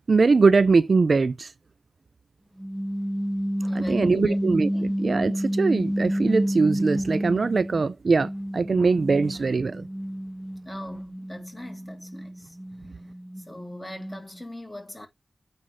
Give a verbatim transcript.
I'm very good at making beds. I think anybody can make it. Yeah, it's such a. I feel it's useless. Like I'm not like a. Yeah, I can make beds very well. Oh, that's nice. That's nice. So when it comes to me, what's